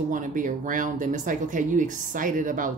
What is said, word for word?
want to be around them. It's like, okay, you excited about